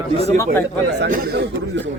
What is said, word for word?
सांगितलं करून देतो.